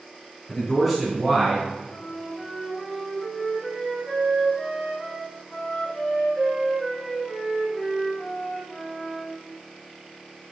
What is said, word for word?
but the door stood wide.